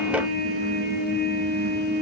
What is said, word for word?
(no speech)